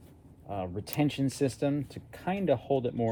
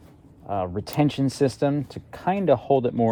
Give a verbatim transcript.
uh, retention system to kind of hold it more